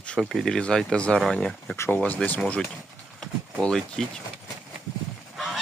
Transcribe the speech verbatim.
що підрізайте зарані, якщо у вас десь можуть полетіти.